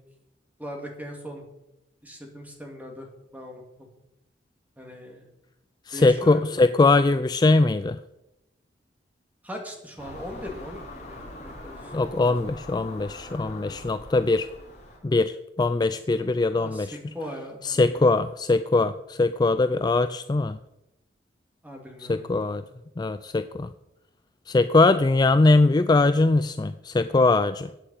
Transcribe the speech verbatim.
lardaki en son işletim sisteminin adı. Ben unuttum. Hani Seku, Sekua gibi bir şey miydi? Kaçtı şu an? on bir mi? on iki? Yok on beş, on beş, on beş nokta bir. bir. on beş nokta bir bir ya da on beş nokta bir. Sekua, Sekua. Sekua da bir ağaç değil mi? Sekua. Evet, Sekua. Sekua dünyanın en büyük ağacının ismi. Sekua ağacı.